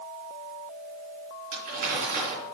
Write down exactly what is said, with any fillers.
(no speech)